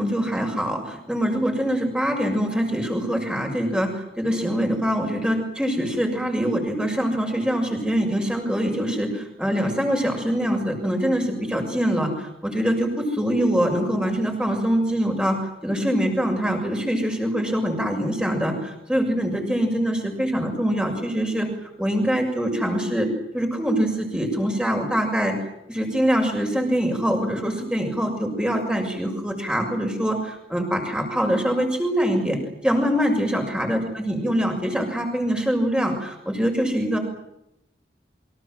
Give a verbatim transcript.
就还好。那么如果真的是八点钟才结束喝茶这个这个行为的话，我觉得确实是他离我这个上床睡觉时间已经相隔，也就是呃两三个小时那样子，可能真的是比较近了。我觉得就不足以我能够完全的放松，进入到这个睡眠状态，我觉得确实是会受很大影响的。所以我觉得你的建议真的是非常的重要，确实是我应该就是尝试就是控制自己，从下午大概就是尽量是三点以后，或者说四点以后就不要再去喝茶，或者说嗯把茶泡的稍微清淡一点，这样慢慢减少茶的这个饮用量，减少咖啡因的摄入量。我觉得这是一个